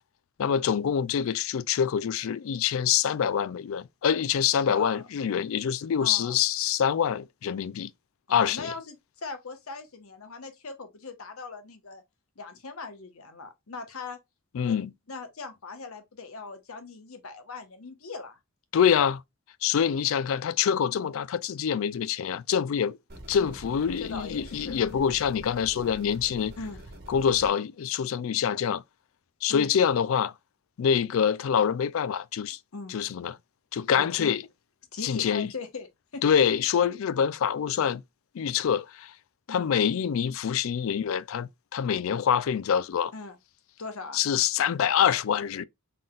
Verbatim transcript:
那么总共这个就缺口就是一千三百万美元，呃，一千三百万日元，也就是六十三万人民币，二十年。那要是再活三十年的话，那缺口不就达到了那个两千万日元了？那他，嗯，那这样划下来不得要将近一百万人民币了？对呀、啊，所以你想想看，他缺口这么大，他自己也没这个钱呀，政府也政府也也也不够，像你刚才说的，年轻人工作少，出生率下降。所以这样的话，那个他老人没办法，就就什么呢？就干脆进监狱。对，说日本法务算预测，他每一名服刑人员，他他每年花费你知道是多少？嗯，多少？是三百二十万日